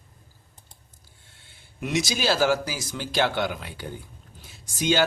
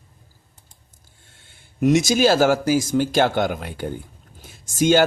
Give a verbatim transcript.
निचली अदालत ने इसमें क्या कार्रवाई करी? सीआर